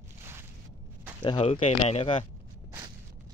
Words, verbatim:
Để thử cây này nữa coi.